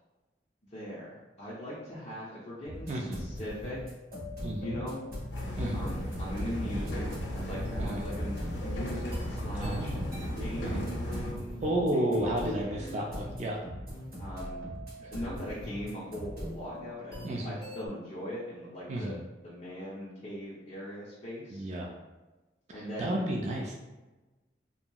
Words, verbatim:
there. I'd like to have, if we're getting Mhm. specific, you Mhm. know, Mhm. um, I'm into music. I'd like to have like a music slash gaming room, Oh, how did I maybe. miss that one? Yeah. Um, not that I game a whole lot now, but I I Mhm. still enjoy it in like the Mhm. the man cave area space. Yeah. And That then would be nice.